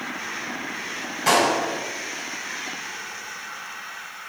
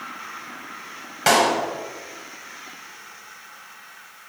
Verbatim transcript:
(no speech)